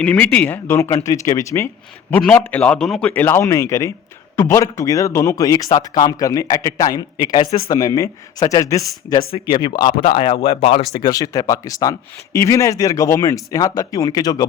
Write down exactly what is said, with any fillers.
इनिमिटी है दोनों कंट्रीज के बीच में, वुड नॉट अलाउ, दोनों को अलाउ नहीं करे, टू वर्क टुगेदर, दोनों को एक साथ काम करने, एट ए टाइम, एक ऐसे समय में, सच एज दिस, जैसे कि अभी आपदा आया हुआ है, बाढ़ से ग्रसित है Pakistan, even as there governments, यहाँ तक कि उनके जो